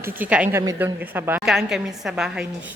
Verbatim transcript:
Kikikain kami doon sa bahay. Kikain kami sa bahay ni